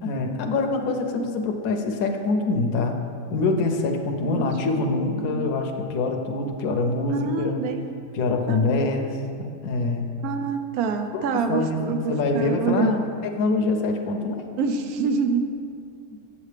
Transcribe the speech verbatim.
É, agora, uma coisa que você não precisa preocupar é esse sete ponto um, tá? O meu tem esse sete ponto um, eu não ativo nunca, eu acho que piora tudo, piora a música, Ah, bem. piora a Ah, conversa. É. ah, tá, tá. Vou, Você, eu vou você vai ficar ver e vai falar, ah, olhando. tecnologia sete ponto um é